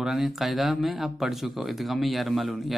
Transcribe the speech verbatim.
पुरानी कायदा में आप पढ़ चुके हो, इदगाम यारमलून।